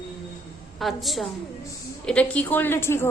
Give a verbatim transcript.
আচ্ছা, এটা কি করলে ঠিক হবে?